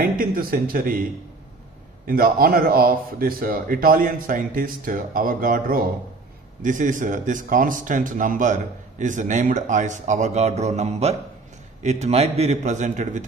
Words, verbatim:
nineteenth century, in the honor of this uh, Italian scientist uh, Avogadro, this is uh, this constant number is named as Avogadro number. It might be represented with